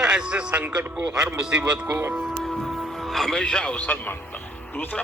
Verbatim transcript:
ऐसे संकट को, हर मुसीबत को हमेशा अवसर मानता हूँ। दूसरा